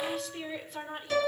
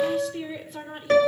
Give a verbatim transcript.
These spirits are not evil.